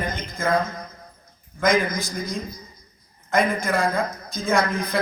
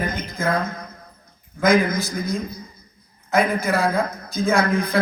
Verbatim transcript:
al iktiram bayna al muslimin ay na teraanga ci ñaar ñuy